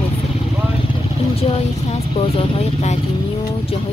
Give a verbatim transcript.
اینجا یکی از بازارهای قدیمی و جاهای